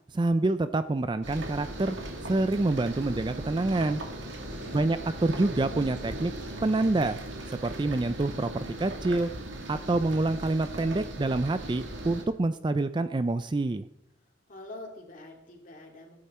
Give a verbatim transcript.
sambil tetap memerankan karakter sering membantu menjaga ketenangan. Banyak aktor juga punya teknik penanda, seperti menyentuh properti kecil atau mengulang kalimat pendek dalam hati untuk menstabilkan emosi.